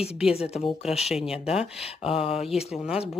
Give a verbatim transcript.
без этого украшения, да, если у нас будет